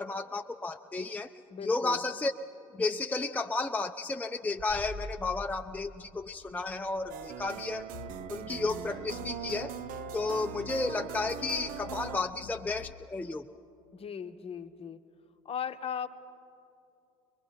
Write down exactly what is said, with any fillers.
परमात्मा को पाते ही हैं। योगासन से बेसिकली कपालभाति से मैंने देखा है, मैंने बाबा रामदेव जी को भी सुना है और देखा भी है, उनकी योग प्रैक्टिस भी की है, तो मुझे लगता है कि कपालभाति से बेस्ट है योग। जी जी जी। और आ,